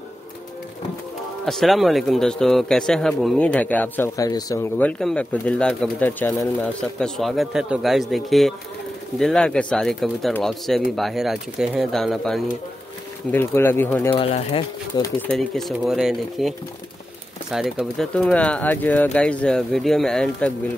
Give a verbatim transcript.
अस्सलाम वालेकुम दोस्तों, कैसे हैं आप? उम्मीद है कि आप सब खैरियत से होंगे। वेलकम बैक टू दिलदार कबूतर चैनल में आप सबका स्वागत है। तो गाइस देखिए, दिलदार के सारे कबूतर लॉफ्ट से अभी बाहर आ चुके हैं। दाना पानी बिल्कुल अभी होने वाला है, तो किस तरीके से हो रहे हैं देखिए सारे कबूतर। तो मैं आज गाइस वीडियो में एंड तक